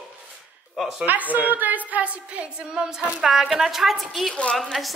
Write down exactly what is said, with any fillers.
That's so I funny. saw those Percy pigs in Mum's handbag and I tried to eat one and